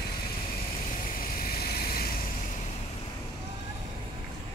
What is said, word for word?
(no speech)